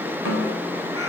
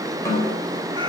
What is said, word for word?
(no speech)